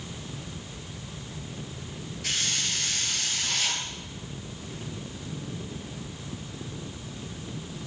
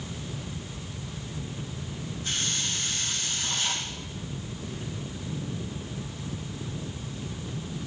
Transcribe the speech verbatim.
(no speech)